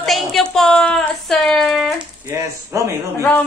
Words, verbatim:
Thank you po, sir. Yes, Romy, Romy. Romy.